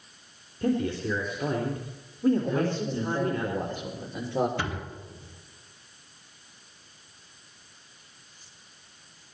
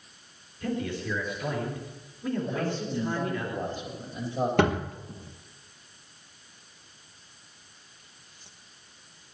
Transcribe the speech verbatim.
Pentheus here exclaimed, "We have wasted time in advertising." And thought,